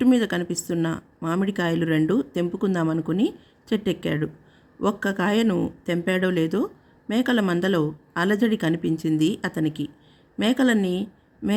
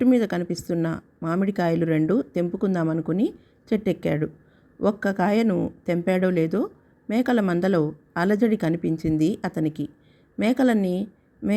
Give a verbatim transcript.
చెట్టు మీద కనిపిస్తున్న మామిడికాయలు రెండు తెంపుకుందామనుకుని చెట్టెక్కాడు. ఒక్క కాయను తెంపాడో లేదో మేకల మందలో అలజడి కనిపించింది అతనికి. మేకలన్నీ మే